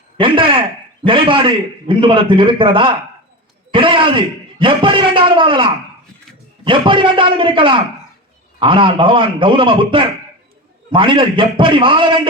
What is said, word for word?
என்ற நிலைப்பாடு இந்து மதத்தில் இருக்கிறதா? கிடையாது. எப்படி வேண்டாலும் வாழலாம், எப்படி வேண்டாலும் இருக்கலாம். ஆனால் பகவான் கௌதம புத்தர் மனிதர் எப்படி வாழ வேண்டும்